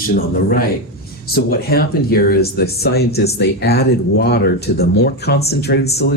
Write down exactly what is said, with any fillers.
on the right. So what happened here is the scientists, they added water to the more concentrated solution.